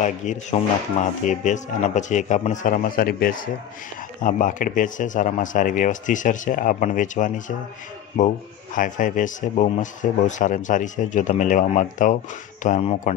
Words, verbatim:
ગીર સોમનાથમાં હતી એ ભેંસ. આના પછી એક આ પણ સારામાં સારી ભેંસ છે. આ બાકેડ ભેંસ છે, સારામાં સારી વ્યવસ્થિત છે. આ પણ વેચવાની છે. બહુ હાઈફાઈ ભેંસ છે, બહુ મસ્ત છે, બહુ સારામાં સારી છે. જો તમે લેવા માગતા હો તો એમનો